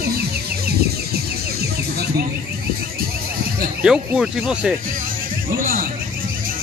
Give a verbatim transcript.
Eu curto, e você? Vamos lá.